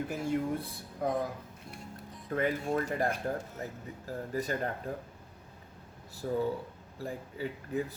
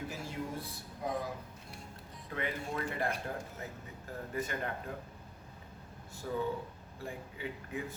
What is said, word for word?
you can use a twelve volt adapter like th uh, this adapter. So like it gives